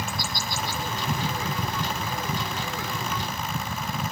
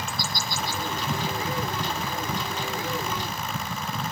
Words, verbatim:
(no speech)